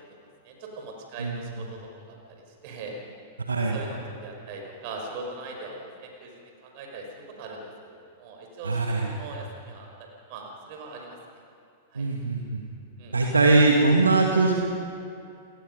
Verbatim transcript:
ね、ちょっと持ち帰りの仕事とかがあったりして、はい。そういうのをちょっとやったりとか、仕事のアイデアをですね、休日に考えたりすることあるんですけれども、一応は仕事のい。休みはあったり、まあ、それはありますね。はい。うんうんうん。うん。大体どんな